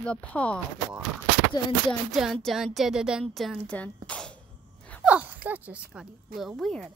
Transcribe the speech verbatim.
The power. Dun dun dun dun dun dun dun dun. Well, that just got a little weird.